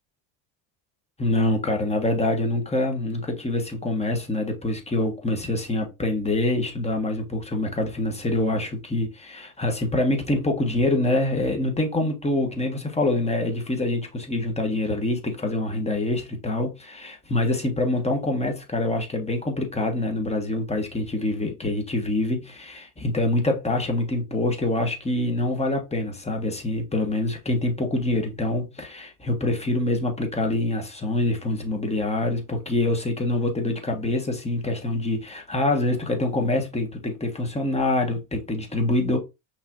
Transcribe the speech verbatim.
Não, cara, na verdade eu nunca, nunca tive assim comércio, né? Depois que eu comecei assim a aprender, estudar mais um pouco sobre o mercado financeiro, eu acho que assim, para mim que tem pouco dinheiro, né? é, não tem como tu, que nem você falou, né? É difícil a gente conseguir juntar dinheiro ali, tem que fazer uma renda extra e tal. Mas assim, para montar um comércio, cara, eu acho que é bem complicado, né? No Brasil, um país que a gente vive, que a gente vive. Então é muita taxa, é muito imposto, eu acho que não vale a pena, sabe? Assim, pelo menos quem tem pouco dinheiro. Então, eu prefiro mesmo aplicar ali em ações e fundos imobiliários, porque eu sei que eu não vou ter dor de cabeça, assim, em questão de, ah, às vezes tu quer ter um comércio, tem, tu tem que ter funcionário, tem que ter distribuidor.